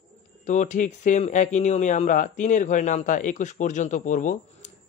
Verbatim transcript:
তো ঠিক সেম একই নিয়মে আমরা তিনের ঘরের নামতা একুশ পর্যন্ত পড়ব।